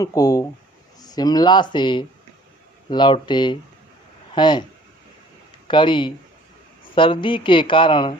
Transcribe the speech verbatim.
को शिमला से लौटे हैं। कड़ी सर्दी के कारण